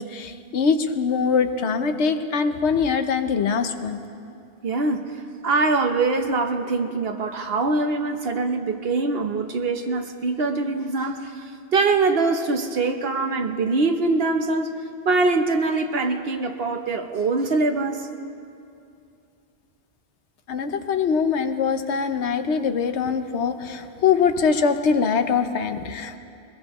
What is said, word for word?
each more dramatic and funnier than the last one. Yeah, I always laughing thinking about how everyone suddenly became a motivational speaker during exams, telling others to stay calm and believe in themselves while internally panicking about their own syllabus. Another funny moment was the nightly debate on who who would switch off the light or fan.